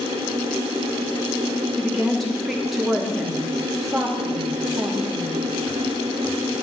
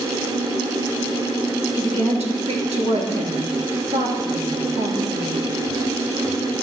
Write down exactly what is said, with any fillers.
He began to creep towards him, softly, softly.